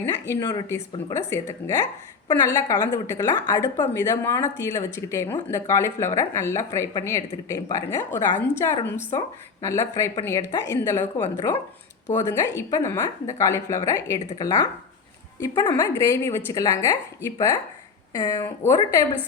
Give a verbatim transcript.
இன்னொரு டீஸ்பூன் கூட சேர்த்துக்குங்க. இப்போ நல்லா கலந்து விட்டுக்கலாம். அடுப்பை மிதமான தீயில் வச்சுக்கிட்டேவும் இந்த காலிஃப்ளவரை நல்லா ஃப்ரை பண்ணி எடுத்துக்கிட்டேன் பாருங்கள். ஒரு அஞ்சாறு நிமிஷம் நல்லா ஃப்ரை பண்ணி எடுத்தால் இந்தளவுக்கு வந்துடும், போதுங்க. இப்போ நம்ம இந்த காலிஃப்ளவரை எடுத்துக்கலாம். இப்போ நம்ம கிரேவி வச்சுக்கலாங்க. இப்போ ஒரு டேபிள்